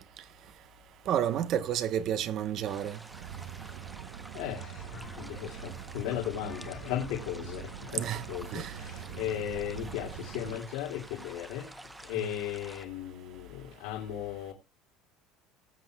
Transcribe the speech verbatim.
Paolo, ma a te cos'è che piace mangiare? Eh, anche questa è una bella domanda, tante cose, tante cose. Eh, mi piace sia mangiare che bere, e, mm, amo